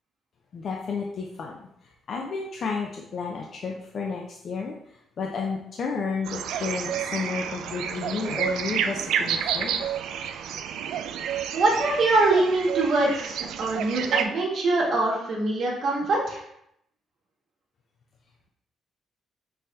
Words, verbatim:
Definitely fun. I've been trying to plan a trip for next year, but I'm turned with somewhere completely new or revisiting before. What if you are leaning towards a new adventure or familiar comfort?